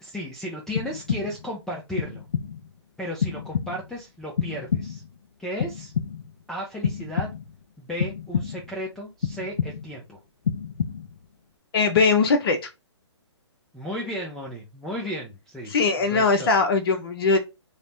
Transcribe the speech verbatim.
Sí, si lo tienes, quieres compartirlo, pero si lo compartes, lo pierdes. ¿Qué es? A, felicidad, B, un secreto, C, el tiempo. Eh, B, un secreto. Muy bien, Moni, muy bien. Sí, sí no, está, yo, yo